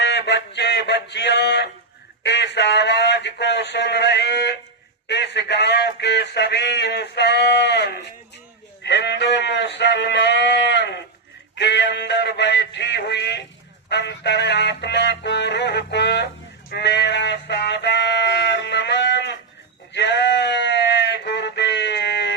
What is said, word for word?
बच्चे बच्चियां इस आवाज को सुन रहे इस गांव के सभी इंसान हिंदू मुसलमान के अंदर बैठी हुई अंतरात्मा को, रूह को मेरा सादा नमन। जय